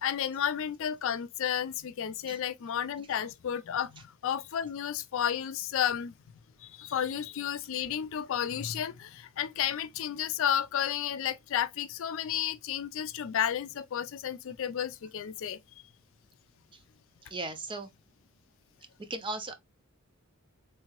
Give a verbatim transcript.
And environmental concerns, we can say, like modern transport uh, often use foils um, fossil fuels, leading to pollution, and climate changes are occurring in like traffic. So many changes to balance the process and suitables, we can say. Yes, so we can also